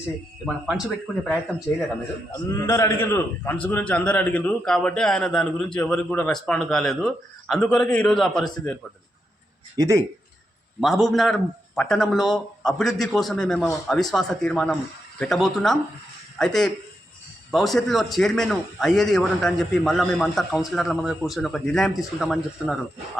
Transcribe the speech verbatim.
మన ఫండ్స్ పెట్టుకునే ప్రయత్నం చేయలేదా మీరు? అందరు అడిగినారు ఫండ్స్ గురించి, అందరు అడిగినారు కాబట్టి ఆయన దాని గురించి ఎవరికి కూడా రెస్పాండ్ కాలేదు. అందుకొరకే ఈరోజు ఆ పరిస్థితి ఏర్పడింది. ఇది మహబూబ్ నగర్ పట్టణంలో అభివృద్ధి కోసమే మేము అవిశ్వాస తీర్మానం పెట్టబోతున్నాం. అయితే భవిష్యత్తులో చైర్మన్ అయ్యేది ఎవరుంటారని చెప్పి మళ్ళీ మేమంతా కౌన్సిలర్ల మీద కూర్చొని ఒక నిర్ణయం తీసుకుంటామని చెప్తున్నారు.